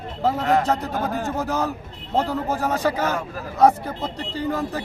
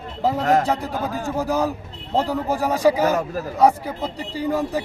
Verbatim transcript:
বাংলাদেশ জাতীয়তাবাদী যুবদল মদন উপজেলা শাখা আজকে প্রত্যেকটি ইউনিয়ন থেকে